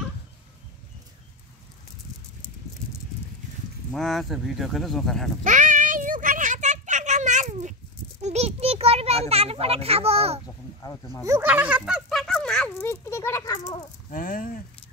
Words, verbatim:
মাছ video করে Joker হাঁটো এই জোকার হাজার টাকা মাছ বিক্রি করবেন তারপরে খাবো জোকার হাজার টাকা মাছ বিক্রি করে খাবো হ্যাঁ